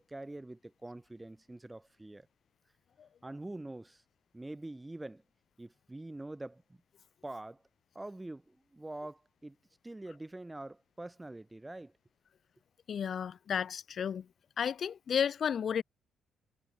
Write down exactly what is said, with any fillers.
career with a confidence instead of fear. And who knows, maybe even if we know the path, how we walk, it still uh, define our personality, right? Yeah, that's true. I think there's one more